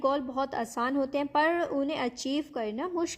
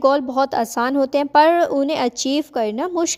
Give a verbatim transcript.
गोल बहुत आसान होते हैं पर उन्हें अचीव करना मुश्किल